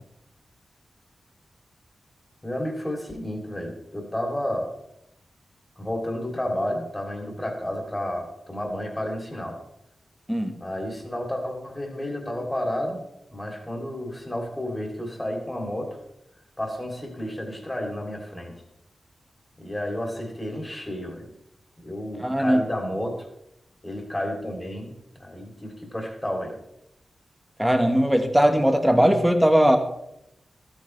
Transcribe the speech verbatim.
Meu amigo, foi o seguinte, velho. Eu tava voltando do trabalho, tava indo pra casa pra tomar banho e parei no sinal. Hum. Aí o sinal tava vermelho, eu tava parado, mas quando o sinal ficou verde, que eu saí com a moto, passou um ciclista distraído na minha frente. E aí eu acertei ele em cheio, velho. Eu caí Cara, da moto, ele caiu também, aí tive que ir pro hospital, velho. caramba, velho. Tu tava de moto a trabalho, foi? Eu tava.